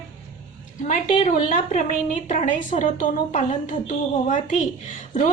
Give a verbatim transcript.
માટે રોલના પ્રમેયની ત્રણેય શરતોનું પાલન થતું હોવાથી રોલ